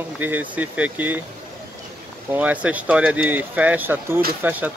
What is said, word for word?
De Recife aqui, com essa história de fecha tudo, fecha